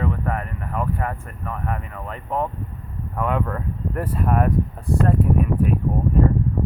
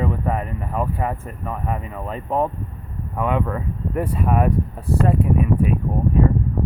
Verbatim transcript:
with that in the Hellcats, it not having a light bulb. However, this has a second intake hole here